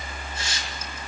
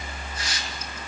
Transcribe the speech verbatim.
(no speech)